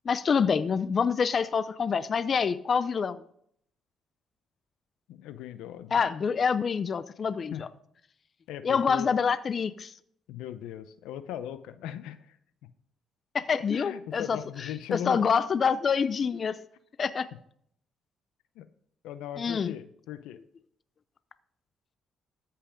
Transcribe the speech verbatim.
Mas tudo bem, não, vamos deixar isso para outra conversa. Mas e aí, qual vilão? É o Grindelwald. Ah, é o Grindelwald, você falou Grindelwald. É porque... Eu gosto da Bellatrix. Meu Deus, é outra louca. Viu? Eu só, eu só gosto das doidinhas. Não, não, hum. Por quê? Por quê?